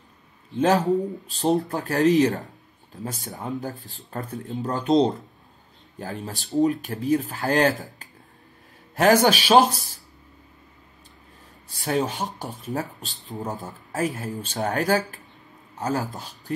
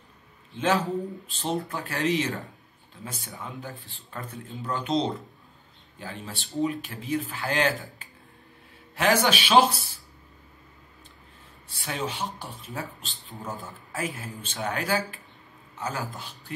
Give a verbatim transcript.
له سلطة كبيرة، متمثل عندك في كارت الإمبراطور، يعني مسؤول كبير في حياتك. هذا الشخص سيحقق لك أسطورتك، أي هيساعدك على تحقيق